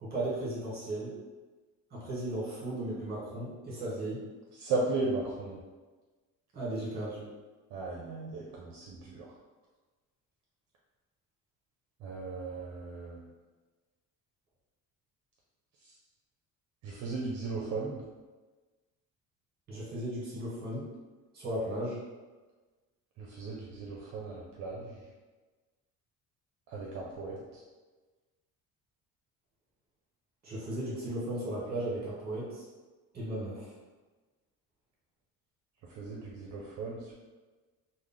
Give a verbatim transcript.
au palais présidentiel, un président fou nommé Macron et sa vieille. Qui s'appelait Macron. Allez, j'ai perdu. Aïe, aïe, aïe, comment c'est dur. Euh, Je faisais du xylophone. Je faisais du xylophone sur la plage. Je faisais du xylophone à la plage avec un poète. Je faisais du xylophone sur la plage avec un poète et ma meuf. Je faisais du xylophone sur